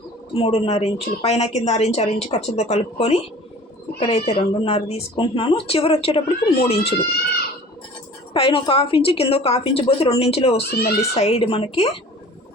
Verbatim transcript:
మూడున్నర ఇంచులు పైన కింద అరించి అరించి ఖర్చులతో కలుపుకొని ఇక్కడైతే రెండున్నర తీసుకుంటున్నాను. చివరి వచ్చేటప్పటికి మూడు ఇంచులు, పైన ఒక హాఫ్ ఇంచు కింద ఒక హాఫ్ ఇంచు పోతే రెండు ఇంచులే వస్తుందండి సైడ్ మనకి.